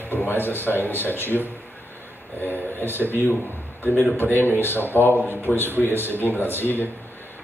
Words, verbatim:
por mais essa iniciativa. É, recebi o primeiro prêmio em São Paulo, depois fui receber em Brasília.